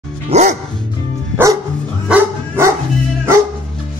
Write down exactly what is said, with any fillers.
(no speech)